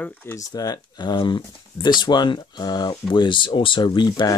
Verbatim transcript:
is that um, this one uh, was also rebadged